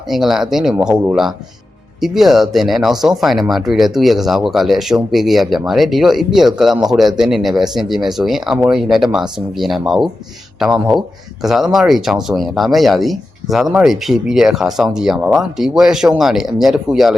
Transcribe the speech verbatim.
အင်္ဂလန်အသင်းတွေမဟုတ်လို့လား E P L အသင်းနဲ့နောက်ဆုံး final မှာတွေ့တဲ့သူ့ရဲ့ကစားကွက်ကလည်းအရှုံးပေးခဲ့ရပြန်ပါတယ်ဒီတော့ E P L ကလပ်မဟုတ်တဲ့အသင်းတွေနဲ့ပဲအဆင်ပြေမယ်ဆိုရင် Amorim United မှာအဆင်ပြေနိုင်မှာဘူးဒါမှမဟုတ်ကစားသမားတွေအကြောင်းဆိုရင်ဒါမဲ့ရသည်ကစားသမားတွေဖြည့်ပြီးတဲ့အခါစောင့်ကြည့်ရမှာပါဒီပွဲအရှုံးကနေအမြတ်တစ်ခုရ